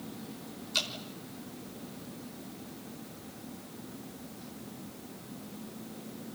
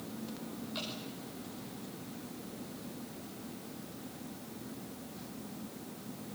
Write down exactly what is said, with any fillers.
(no speech)